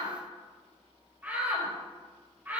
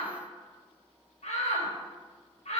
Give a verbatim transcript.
(no speech)